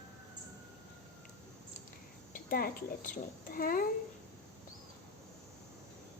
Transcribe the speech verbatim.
To that, let's make the hand.